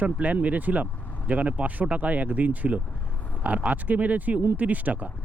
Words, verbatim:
অনুষ্ঠান প্ল্যান মেরেছিলাম যেখানে পাঁচশো টাকায় একদিন ছিল, আর আজকে মেরেছি উনত্রিশ টাকা।